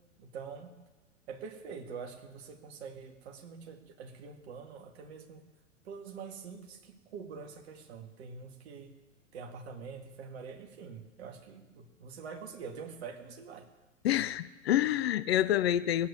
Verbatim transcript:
Então, é perfeito. Eu acho que você consegue facilmente adquirir um plano, até mesmo planos mais simples que cubram essa questão. Tem uns que tem apartamento, enfermaria, enfim. Eu acho que você vai conseguir. Eu tenho fé que você vai. Eu também tenho